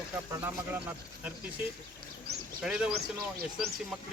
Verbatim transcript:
ಪ್ರಣಾಮಗಳನ್ನು ಅರ್ಪಿಸಿ ಕಳೆದ ವರ್ಷನೂ ಎಸ್ ಎಲ್ ಸಿ ಮಕ್ಕಳು